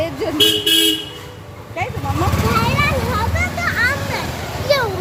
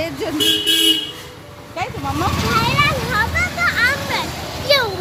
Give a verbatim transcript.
এর জন্য তাই তো মাম্মা ভাইরাল হবে তো আমরা কেউ